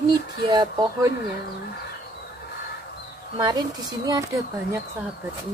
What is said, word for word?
Ini dia pohonnya. Kemarin di sini ada banyak sahabat.